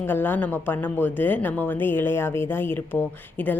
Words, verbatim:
ங்கள்லாம் நம்ம பண்ணும்போது நம்ம வந்து இளையாவே தான் இருப்போம். இதெல்லாம்